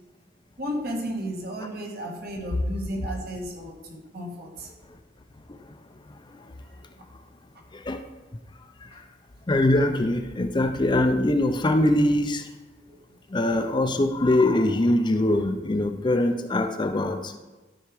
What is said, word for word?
One person is always afraid of losing access or to comfort. Exactly, exactly. And you know, families uh, also play a huge role. You know, parents ask about